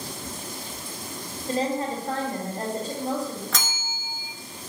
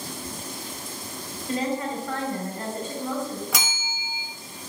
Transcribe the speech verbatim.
The men had to find them, as it took most of the